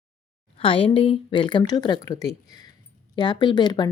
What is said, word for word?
Hi అండి, welcome to ప్రకృతి. Apple bear పండు